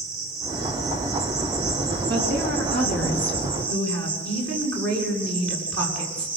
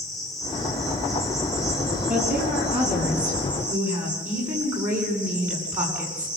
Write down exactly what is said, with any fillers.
But there are others who have even greater need of pockets